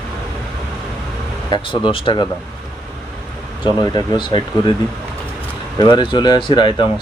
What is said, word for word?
একশো দশ টাকা দাম। চলো এটাকেও সাইড করে দিই। এবারে চলে আসি রায়তা মশলা।